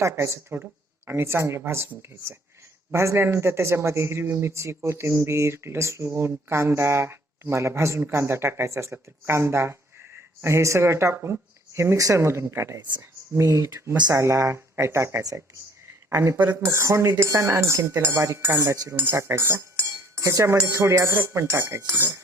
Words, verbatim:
टाकायचं थोडं आणि चांगलं भाजून घ्यायचं. भाजल्यानंतर त्याच्यामध्ये हिरवी मिरची, कोथिंबीर, लसूण, कांदा, तुम्हाला भाजून कांदा टाकायचा असला तर कांदा, हे सगळं टाकून हे मिक्सरमधून काढायचं. मीठ, मसाला काय टाकायचा आहे ते. आणि परत मग फोडणी देताना आणखीन त्याला बारीक कांदा चिरून टाकायचा. ह्याच्यामध्ये थोडी अद्रक पण टाकायची.